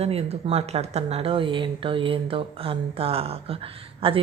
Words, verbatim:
ఎందుకు మాట్లాడుతున్నాడో ఏంటో ఏందో అంత అది